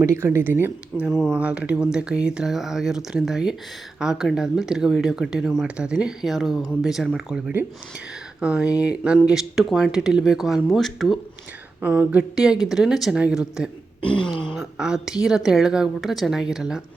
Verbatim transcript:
ಮಡಿಕೊಂಡಿದ್ದೀನಿ. ನಾನು ಆಲ್ರೆಡಿ ಒಂದೇ ಕೈ ಈ ಥರ ಆಗಿರೋದ್ರಿಂದಾಗಿ ಹಾಕೊಂಡಾದ್ಮೇಲೆ ತಿರ್ಗಿ ವೀಡಿಯೋ ಕಂಟಿನ್ಯೂ ಮಾಡ್ತಾಯಿದ್ದೀನಿ. ಯಾರು ಬೇಜಾರು ಮಾಡ್ಕೊಳ್ಬೇಡಿ. ನನಗೆ ಎಷ್ಟು ಕ್ವಾಂಟಿಟಿಲಿ ಬೇಕೋ ಆಲ್ಮೋಸ್ಟು ಗಟ್ಟಿಯಾಗಿದ್ರೇ ಚೆನ್ನಾಗಿರುತ್ತೆ. ಆ ತೀರ ತೆಳ್ಳಗಾಗ್ಬಿಟ್ರೆ ಚೆನ್ನಾಗಿರಲ್ಲ.